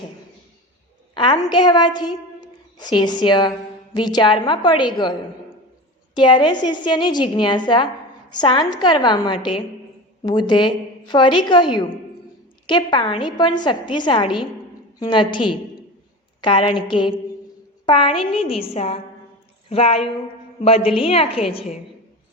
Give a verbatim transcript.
છે. આમ કહેવાથી શિષ્ય વિચારમાં પડી ગયો. ત્યારે શિષ્યની જિજ્ઞાસા શાંત કરવા માટે બુદ્ધે ફરી કહ્યું કે પાણી પણ શક્તિશાળી નથી, કારણ કે પાણીની દિશા વાયુ બદલી નાખે છે.